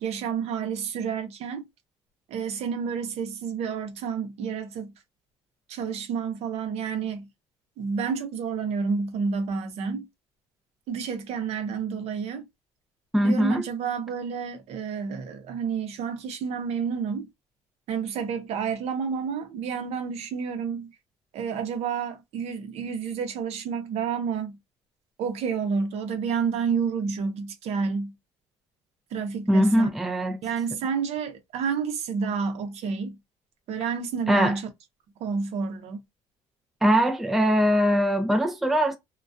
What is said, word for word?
yaşam hali sürerken e, senin böyle sessiz bir ortam yaratıp çalışman falan, yani ben çok zorlanıyorum bu konuda bazen. Dış etkenlerden dolayı. Hı Diyorum hı. acaba böyle e, hani şu anki işimden memnunum. Yani bu sebeple ayrılamam ama bir yandan düşünüyorum e, acaba yüz, yüz yüze çalışmak daha mı okey olurdu? O da bir yandan yorucu, git gel, trafik Hı vesaire. hı. Yani Evet. sence hangisi daha okey? Böyle hangisinde daha E, çalışmak konforlu? Eğer e, bana sorarsan